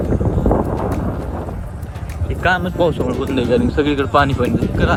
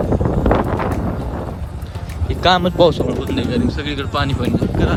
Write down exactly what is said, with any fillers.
कामच पावसामुळे कुठलं कारण सगळीकडे पाणी पाणी करा